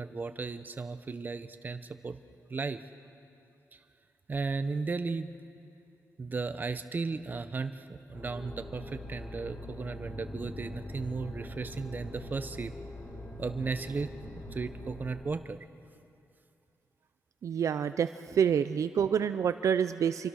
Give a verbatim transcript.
But water in summer feel like stands support life. And in Delhi, the I still uh, hunt down the perfect tender coconut vendor because there is nothing more refreshing than the first sip of naturally sweet coconut water. Yeah, definitely. Coconut water is basically